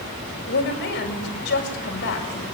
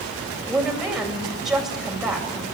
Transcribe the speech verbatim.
When a man had just come back from